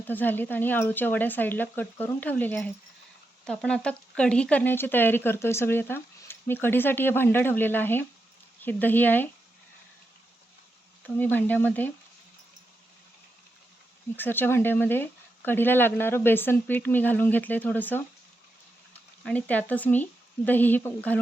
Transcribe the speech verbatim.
आता झालीत आणि आळूच्या वड्या साईडला कट करून ठेवलेल्या आहेत. तर आपण आता कढी करण्याची तयारी करतोय सगळी. आता मी कढीसाठी हे भांडं ठेवलेलं आहे. हे दही आहे, तो मी भांड्यामध्ये मिक्सरच्या भांड्यामध्ये कढीला लागणारं बेसन पीठ मी घालून घेतलं आहे थोडंसं, आणि त्यातच मी दहीही घालून